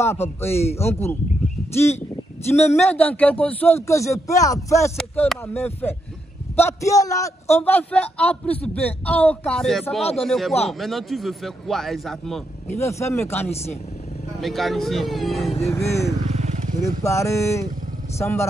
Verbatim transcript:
Onkuru. Tu, tu me mets dans quelque chose que je peux faire ce que ma main fait. Papier là, on va faire A plus B, A au carré, ça bon, va donner quoi bon. Maintenant tu veux faire quoi exactement? Je veux faire mécanicien. Mécanicien. Je vais réparer Sambara.